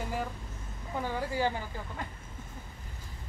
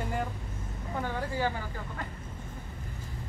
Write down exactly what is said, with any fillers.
tener... Bueno, la verdad que ya me lo tengo que comer.